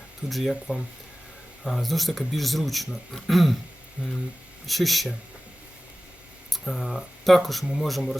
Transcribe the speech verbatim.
Тут же як вам а, знову ж таки більш зручно. Що ще? А, також ми можемо